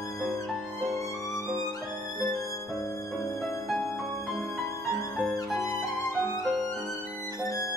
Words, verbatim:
(no speech)